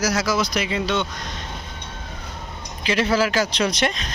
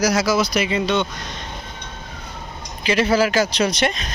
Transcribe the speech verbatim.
থাকা অবস্থায় কিন্তু কেটে ফেলার কাজ চলছে।